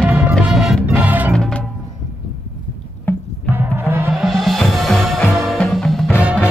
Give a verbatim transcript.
(no speech)